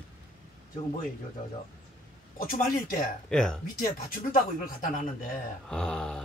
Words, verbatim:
저거 뭐예요? 저, 저, 저. 고추 말릴 때 예. 밑에 받쳐준다고 이걸 갖다 놨는데 아.